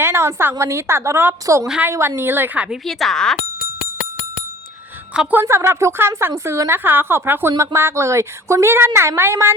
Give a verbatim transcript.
แน่นอนสั่งวันนี้ตัดรอบส่งให้วันนี้เลยค่ะพี่ๆจ๋าขอบคุณสำหรับทุกคำสั่งซื้อนะคะขอบพระคุณมากๆเลยคุณพี่ท่านไหนไม่มั่น